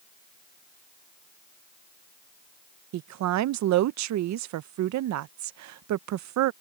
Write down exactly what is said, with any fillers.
He climbs low trees for fruit and nuts, but prefers